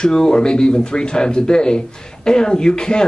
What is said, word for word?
two or maybe even three times a day, and you can